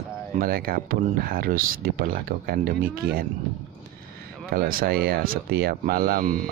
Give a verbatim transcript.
mereka pun harus diperlakukan demikian. Kalau saya setiap malam